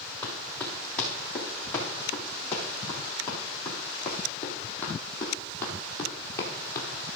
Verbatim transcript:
(no speech)